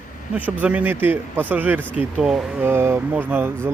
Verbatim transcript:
Ну, щоб замінити пасажирський, то е, можна залишити